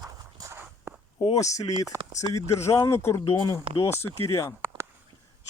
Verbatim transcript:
Ось слід. Це від державного кордону до Сокирян.